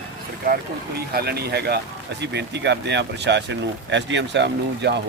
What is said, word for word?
ਸਰਕਾਰ ਕੋਲ ਕੋਈ ਹੱਲ ਨਹੀਂ ਹੈਗਾ। ਅਸੀਂ ਬੇਨਤੀ ਕਰਦੇ ਹਾਂ ਪ੍ਰਸ਼ਾਸਨ ਨੂੰ, ਐਸ ਡੀ ਐਮ ਸਾਹਿਬ ਨੂੰ ਜਾਂ